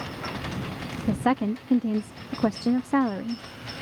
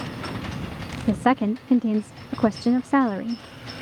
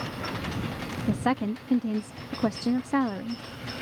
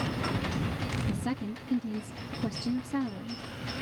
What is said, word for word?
The second contains a question of salary.